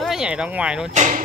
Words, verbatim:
Nhảy ra ngoài luôn.